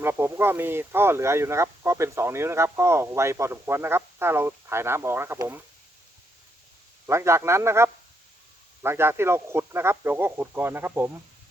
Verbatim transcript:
สำหรับผมก็มีท่อเหลืออยู่นะครับก็เป็นสองนิ้วนะครับก็ไวพอสมควรนะครับถ้าเราถ่ายน้ำออกนะครับผมหลังจากนั้นนะครับหลังจากที่เราขุดนะครับเราก็ขุดก่อนนะครับผม